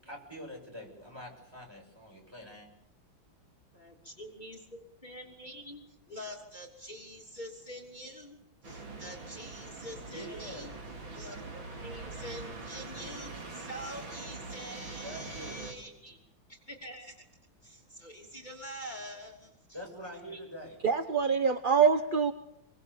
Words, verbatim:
I feel that today. I'm gonna have to find that song you play that. Jesus in me, love the Jesus in you, the Jesus in me, love the Jesus in you, so easy, so easy to love. That's what I hear today. That's one of them old school